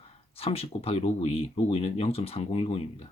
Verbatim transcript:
삼십 곱하기 로그 이, 로그 이는 영 점 삼공일공입니다.